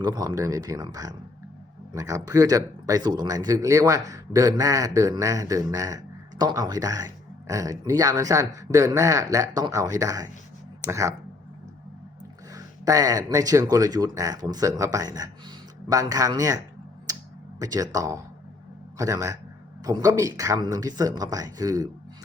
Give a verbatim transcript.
ก็พร้อมเดินไปเพียงลำพังนะครับเพื่อจะไปสู่ตรงนั้นคือเรียกว่าเดินหน้าเดินหน้าเดินหน้าต้องเอาให้ได้นิยามสั้นๆเดินหน้าและต้องเอาให้ได้นะครับแต่ในเชิงกลยุทธ์นะผมเสริมเข้าไปนะบางครั้งเนี่ยไปเจอต่อเข้าใจไหมผมก็มีคำหนึ่งที่เสริมเข้าไปคือ